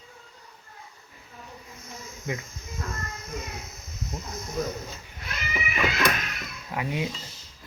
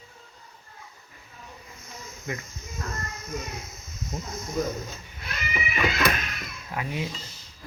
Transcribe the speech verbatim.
भेटू आणि